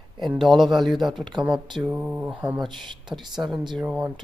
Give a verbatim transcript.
In dollar value, that would come up to how much? thirty-seven thousand one hundred